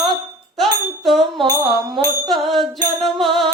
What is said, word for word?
अत्यंत ममता जन्मा